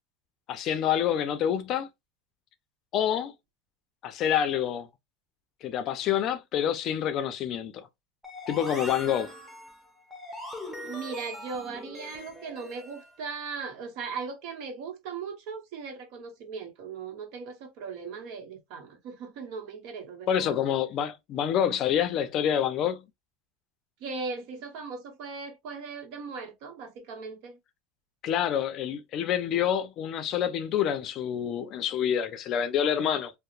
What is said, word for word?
haciendo algo que no te gusta, o hacer algo que te apasiona, pero sin reconocimiento. Tipo como Van Gogh. Mira, yo haría algo que no me gusta, o sea, algo que me gusta mucho sin el reconocimiento. No, no tengo esos problemas de, de fama. No me interesa. Por eso, como Van Gogh, ¿sabías la historia de Van Gogh? Que él se hizo famoso fue después de, de muerto, básicamente. Claro, él, él vendió una sola pintura en su, en su vida, que se la vendió al hermano.